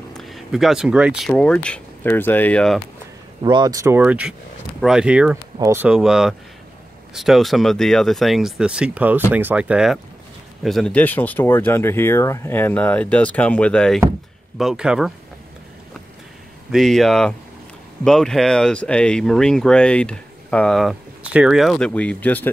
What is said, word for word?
We've got some great storage. There's a uh, rod storage right here. Also uh, stow some of the other things, the seat posts, things like that. There's an additional storage under here, and uh, it does come with a boat cover. The uh, boat has a marine grade uh, stereo that we've just